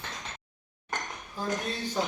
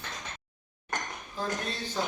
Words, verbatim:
ਹਾਂਜੀ, ਸਤਿ